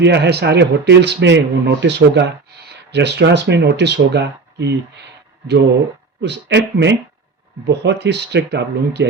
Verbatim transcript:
दिया है, सारे होटल्स में वो नोटिस होगा, रेस्टोरेंट्स में नोटिस होगा कि जो उस एक्ट में बहुत ही स्ट्रिक्ट आप लोगों की